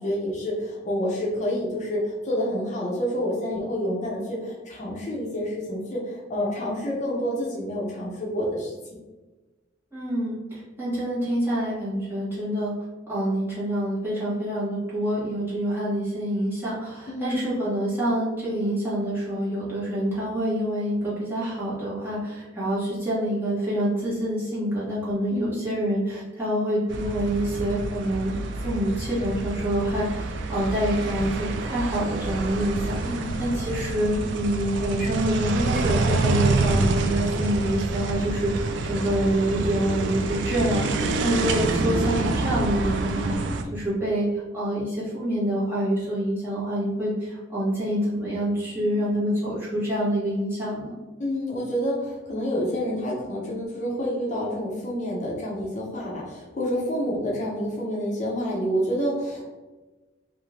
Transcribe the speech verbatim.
觉也是，呃，我是可以就是做得很好的，所以说我现在也会勇敢的去尝试一些事情，去，呃，尝试更多自己没有尝试过的事情。嗯，那真的听下来感觉真的，呃，你成长得非常非常地多，因为这句话的一些影响。但嗯。是可能像这个影响的时候，有的人他会因为一个比较好的话，然后去建立一个非常自信的性格。但可能有嗯。些人他会因为一些可能父母气头上说的话，呃，带给孩子不太好的这样的印象。但其实，嗯，人生的时候应该有这样的一个心理医生，那就是整个人的一点五的质量。那如果说像你这样的一个就是被，呃，一些负面的话语所影响的话，你会，呃，建议怎么样去让他们走出这样的一个影响呢？嗯，我觉得可能有一些人，他可能真的就是会遇到这种负面的这样的一些话吧，或者说父母的这样的一个负面的一些话语。我觉得